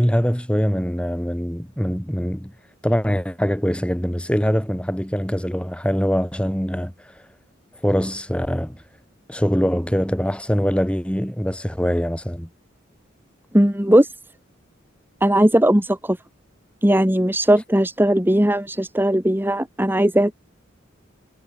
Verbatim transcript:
الهدف شوية من من من من طبعا هي حاجة كويسة جدا، بس ايه الهدف من إن حد يتكلم كذا لغة؟ هل هو عشان فرص شغله أو كده تبقى أحسن، ولا دي بس هواية مثلا؟ أمم، بص، انا عايزه ابقى مثقفه. يعني مش شرط هشتغل بيها مش هشتغل بيها، انا عايزاها